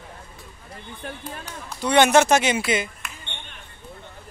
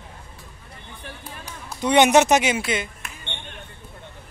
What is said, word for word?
तू अंदर था गेम के।